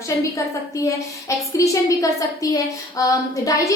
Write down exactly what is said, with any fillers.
भी कर सकती है, एक्सक्रीशन भी कर सकती है, डाइजेशन